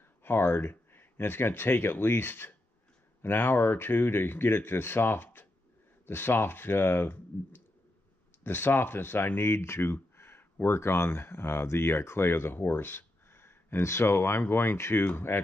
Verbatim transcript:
hard, and it's going to take at least an hour or two to get it to soft, the soft, uh, the softness I need to work on uh, the uh, clay of the horse. And so I'm going to,